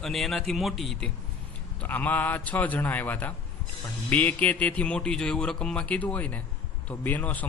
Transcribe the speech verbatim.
અને એનાથી મોટી તે. તો આમાં છ જણા આવ્યા હતા, પણ બે કે તેથી મોટી જો એવું રકમમાં કીધું હોય ને તો બેનો